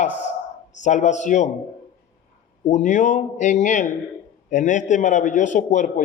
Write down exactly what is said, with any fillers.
salvación, unión en Él, en este maravilloso cuerpo